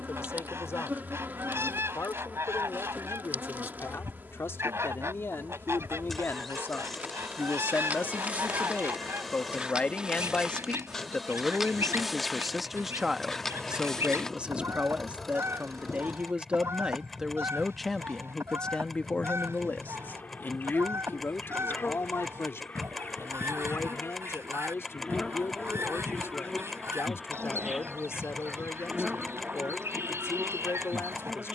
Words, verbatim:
for the sake of his honor. Far from putting let and hindrance in his path, trusted that in the end he would bring again her son. He will send messages of the babe, both in writing and by speech, that the little innocent is her sister's child. So great was his prowess that from the day he was dubbed knight, there was no champion who could stand before him in the lists. In you, he wrote, is all my pleasure, and in your white hands it lies to do good or to slay, joust with that lord who is set over against me, or you could seek to break a lance with his